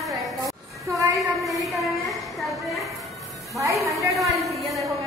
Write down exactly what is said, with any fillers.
तो गाइस हम मेरी कर रहे हैं, चलते हैं भाई हंड्रेड वाली थी ये देखो।